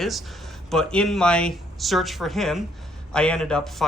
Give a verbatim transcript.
is. But in my search for him, I ended up finding